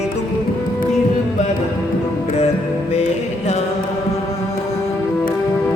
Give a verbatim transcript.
தும்பில் பகன்ற வேளா